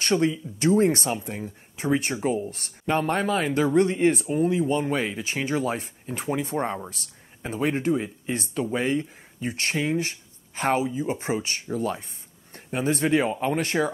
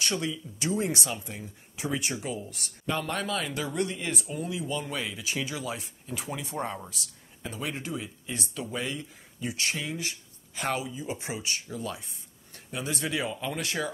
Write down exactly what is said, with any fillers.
actually doing something to reach your goals. Now, in my mind, there really is only one way to change your life in twenty-four hours. And the way to do it is the way you change how you approach your life. Now, in this video, I want to share